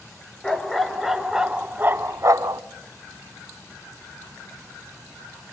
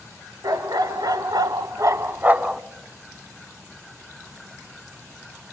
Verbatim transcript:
(no speech)